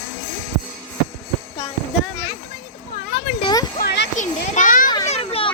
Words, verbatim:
കാന്ത